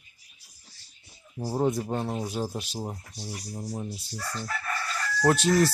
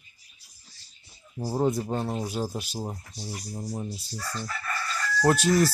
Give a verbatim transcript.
Ну, вроде бы она уже отошла. Вроде нормально все. Очень